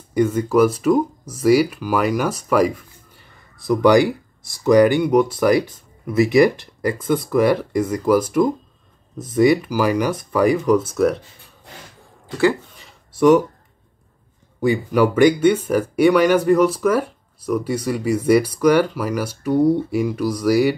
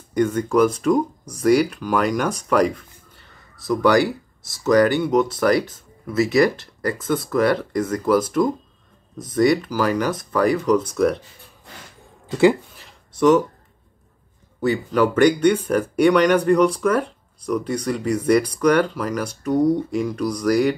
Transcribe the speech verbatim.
is equals to z minus five. So by squaring both sides, we get x square is equals to z minus five whole square. Okay, so we now break this as a minus b whole square. So this will be z square minus two into z